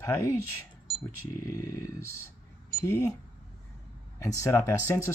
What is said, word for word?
page, which is here, and set up our sensor